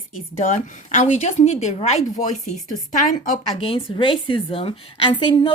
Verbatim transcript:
is done, and we just need the right voices to stand up against racism and say no